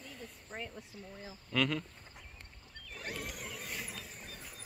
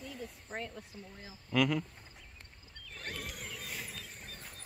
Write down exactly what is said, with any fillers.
Need to spray it with some oil. Mm-hmm.